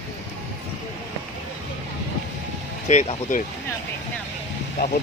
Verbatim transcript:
Sí, a futuro.